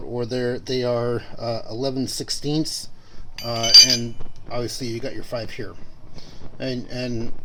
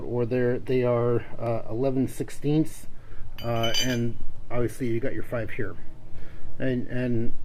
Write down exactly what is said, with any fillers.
or they're they are uh, eleven sixteenths, uh, and obviously you got your five here, and and